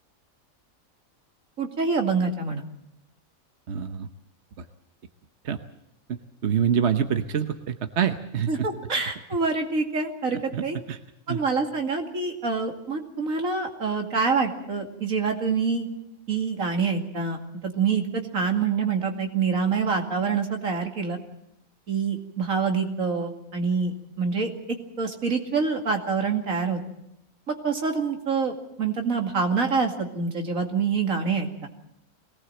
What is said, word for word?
कुठच्याही अभंगाच्या म्हणा. अ, बरं एक मिनिट हं. तुम्ही म्हणजे माझी परीक्षाच बघताय का काय? बरं ठीक आहे, हरकत नाही. मग मला सांगा, की अ, मग तुम्हाला अ, काय वाटतं, की जेव्हा तुम्ही ही गाणी ऐकता, आता तुम्ही इतकं छान म्हणजे म्हणतात ना, एक निरामय वातावरण असं तयार केलंत, की भावगीतं आणि म्हणजे एक स्पिरिच्युअल वातावरण तयार होतं. मग कसं तुमचं म्हणतात ना, भावना काय असतात तुमच्या जेव्हा तुम्ही ही गाणी ऐकता?